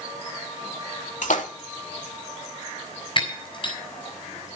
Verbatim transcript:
(no speech)